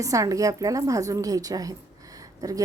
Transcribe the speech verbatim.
सांडगे आपल्याला भाजून घ्यायचे आहेत. तर